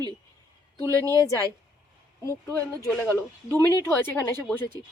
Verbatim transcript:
তুলে নিয়ে যাই। মুখটু কিন্তু জ্বলে গেল। দু মিনিট হয়েছে এখানে এসে বসেছি,